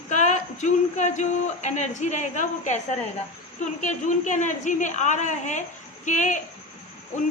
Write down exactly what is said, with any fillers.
का जून का जो एनर्जी रहेगा वो कैसा रहेगा। तो उनके जून के एनर्जी में आ रहा है कि